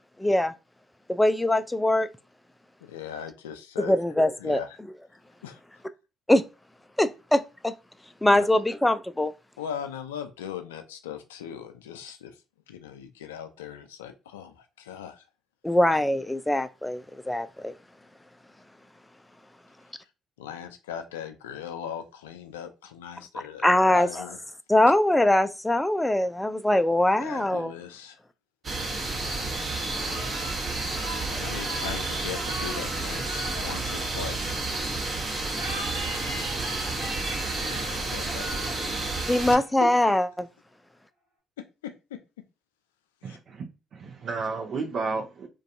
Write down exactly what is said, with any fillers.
Yeah. The way you like to work, Yeah, I just, it's a uh, good investment. yeah. Might as well be comfortable. Well, and I love doing that stuff too. And just if, you know, you get out there and it's like, oh my God. Right, exactly, exactly. Lance got that grill all cleaned up nice there. That I bar. saw it. I saw it. I was like, wow. Fabulous. I can get to do it once or twice. He must have. No, we bought